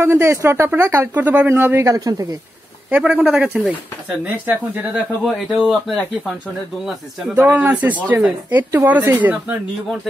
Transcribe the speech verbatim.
কিন্তু এই স্লটটা আপনারা কালেক্ট করতে পারবেন নবাবী কালেকশন থেকে। এরপরে কোনটা দেখাচ্ছেন ভাই? আচ্ছা নেক্সট এখন যেটা দেখাবো এটাও আপনার একই ফাংশনের দোলনা সিস্টেমে দোলনা সিস্টেমে একটু বড় সাইজের আপনার নিউবর্ন